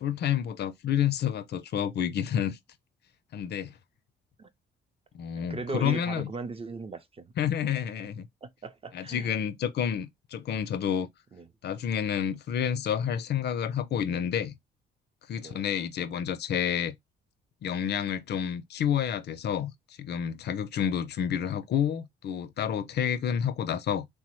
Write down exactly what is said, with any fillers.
풀타임보다 프리랜서가 더 좋아 보이기는 한데, 어, 그래도 일 바로 그러면은, 그만두시는 게 아쉽죠. 아직은 조금, 조금 저도 네, 나중에는 프리랜서 할 생각을 하고 있는데, 그 네, 전에 이제 먼저 제 역량을 좀 키워야 돼서 지금 자격증도 준비를 하고 또 따로 퇴근하고 나서